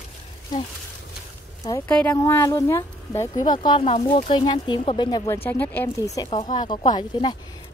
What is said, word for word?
Đây. Đấy, cây đang hoa luôn nhá. Đấy, quý bà con mà mua cây nhãn tím của bên nhà vườn Trang Nhất Em thì sẽ có hoa có quả như thế này.